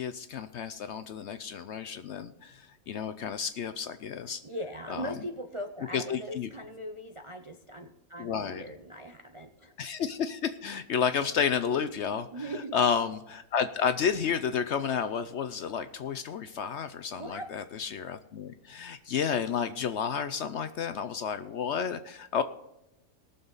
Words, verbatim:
kids kind of pass that on to the next generation, then, you know, it kinda skips, I guess, Yeah, most um, people filter because out like those you kind of movies, I just I'm I'm Right. weird and I haven't. You're like, "I'm staying in the loop, y'all." Um, I I did hear that they're coming out with, what is it, like, Toy Story five or something like What? that this year, I think. Yeah, in, like, July or something like that, and I was like, "What?" Oh